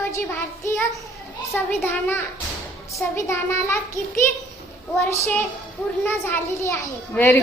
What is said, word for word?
रोजी भारतीय संविधाना संविधानाला किती वर्षे पूर्ण झालेली आहेत? व्हेरी